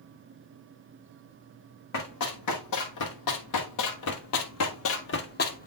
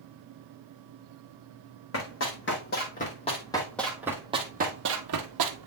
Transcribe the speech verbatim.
(no speech)